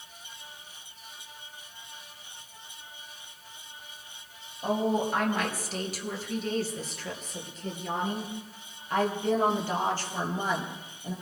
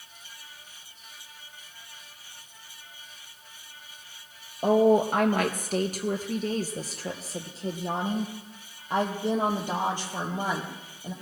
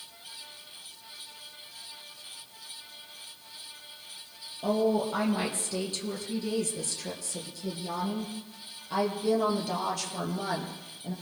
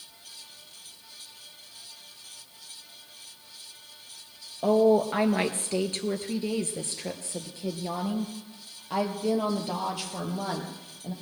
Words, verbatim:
Oh, I might stay two or three days this trip, said the kid, yawning. I've been on the Dodge for a month, and